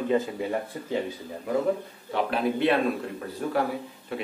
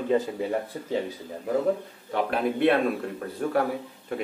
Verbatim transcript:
ગયા છે બે લાખ સત્યાવીસ હજાર, બરોબર. તો આપણે આની બે અનનોન કરવી પડશે. શું કામે? તો કે